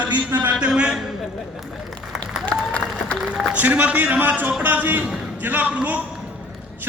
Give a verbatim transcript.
बीच में बैठे हुए श्रीमती रमा चोपड़ा जी, जिला प्रमुख